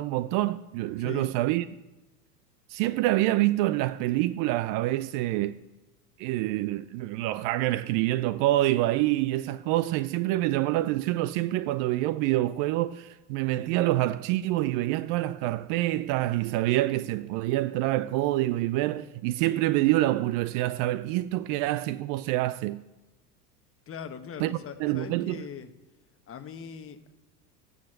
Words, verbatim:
un montón, yo, yo lo Sí. sabía. Siempre había visto en las películas a veces eh, los hackers escribiendo código ahí y esas cosas, y siempre me llamó la atención, o siempre cuando veía un videojuego me metía a los archivos y veía todas las carpetas y sabía que se podía entrar a código y ver, y siempre me dio la curiosidad saber, ¿y esto qué hace? ¿Cómo se hace? Claro, claro. Pero Sa- en el Sabes momento... que a mí